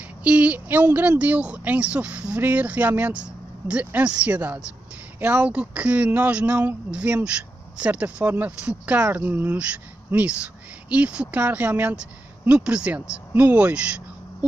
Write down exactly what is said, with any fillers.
E é um grande erro em sofrer realmente de ansiedade. É algo que nós não devemos, de certa forma, focar-nos nisso e focar realmente no presente, no hoje.